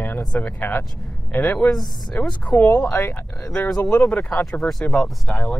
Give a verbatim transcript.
and Civic hatch, and it was it was cool. I there was a little bit of controversy about the styling.